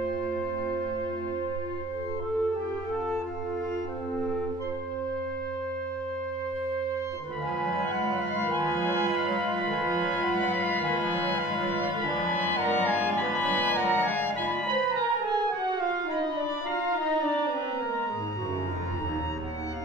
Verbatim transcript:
(no speech)